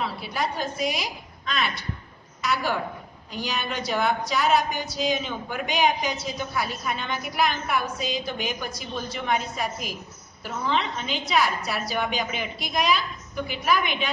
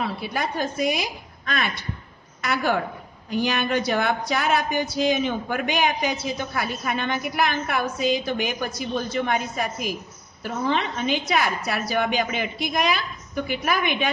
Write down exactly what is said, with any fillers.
ત્રણ કેટલા થશે આઠ આગળ અહીંયા આગળ જવાબ ચાર આપ્યો છે અને ઉપર બે આપ્યા છે તો ખાલી ખાનામાં કેટલા અંક આવશે તો બે પછી બોલજો મારી સાથે ત્રણ અને ચાર ચાર જવાબે આપણે અટકી ગયા તો કેટલા વેઢા